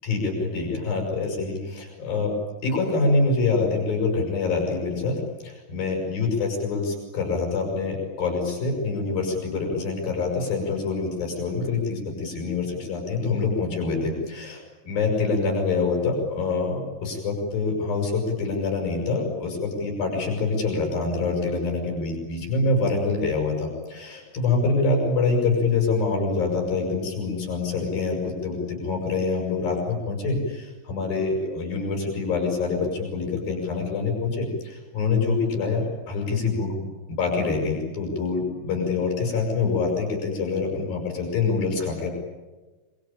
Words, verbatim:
ठीक है फिर, ठीक है। हाँ, तो ऐसे ही अ, एक और कहानी मुझे याद आती है, मतलब एक और घटना याद आती है मेरे साथ। मैं यूथ फेस्टिवल्स कर रहा था अपने कॉलेज से, अपनी यूनिवर्सिटी को रिप्रेज़ेंट कर रहा था सेंट्रल ज़ोन यूथ फेस्टिवल में, करीब तीस बत्तीस यूनिवर्सिटीज़ आती हैं, तो हम लोग पहुँचे हुए थे। मैं तेलंगाना गया हुआ था। अ, उस वक़्त हाँ, उस वक़्त तेलंगाना नहीं था, उस वक़्त ये पार्टीशन का भी चल रहा था आंध्र और तेलंगाना के बी बीच में, मैं वारंगल गया हुआ था। तो वहाँ पर भी रात में बड़ा ही कर्फ्यू जैसा माहौल हो जाता था, एकदम सुनसान सड़कें हैं, कुत्ते-वुत्ते भौंक रहे हैं। हम लोग रात में पहुँचे, हमारे अ, यूनिवर्सिटी वाले सारे बच्चों को लेकर कहीं खाना खिलाने पहुँचे। उन्होंने जो भी खिलाया, हल्की-सी भूख बाकी रह गई, तो दो बंदे और थे साथ में, वो आते कहते चलो यार अपन वहाँ पर चलते हैं, नूडल्स खा के